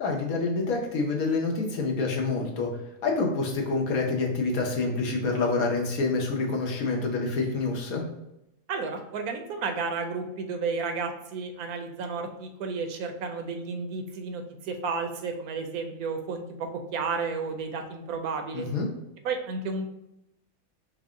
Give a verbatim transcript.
Sai, l'idea del detective e delle notizie mi piace molto. Hai proposte concrete di attività semplici per lavorare insieme sul riconoscimento delle fake news? Allora, organizza una gara a gruppi dove i ragazzi analizzano articoli e cercano degli indizi di notizie false, come ad esempio fonti poco chiare o dei dati improbabili. Mhm. E poi anche un